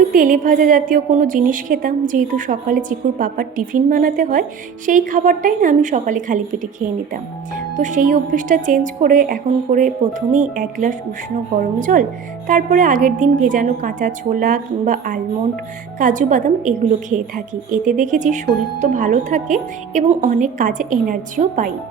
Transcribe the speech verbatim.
তেলে ভাজা জাতীয় কোনো জিনিস খেতাম, যেহেতু সকালে চিকুর পাপার টিফিন বানাতে হয়, সেই খাবারটাই না আমি সকালে খালি পেটে খেয়ে নিতাম। তো সেই অভ্যেসটা চেঞ্জ করে এখন করে প্রথমেই এক গ্লাস উষ্ণ গরম জল, তারপরে আগের দিন ভেজানো কাঁচা ছোলা কিংবা আলমন্ড, কাজু বাদাম এগুলো খেয়ে থাকি। এতে দেখেছি শরীর তো ভালো থাকে এবং অনেক কাজে এনার্জিও পাই।